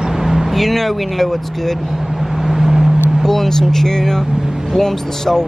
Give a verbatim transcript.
You know we know what's good. Pulling some tuna warms the soul.